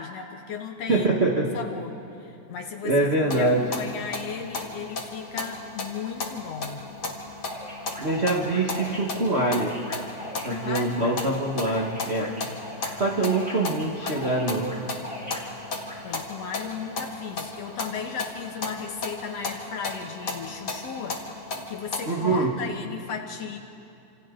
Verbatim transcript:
né? Porque não tem sabor. Mas se você é acompanhar ele, ele fica muito bom. Eu já vi isso com alho. Eu não usava alho, é. Só que eu nunca muito chegar no. Com alho eu nunca fiz. Eu também já fiz uma receita na air fryer de chuchu, que você uhum. corta ele em fatia.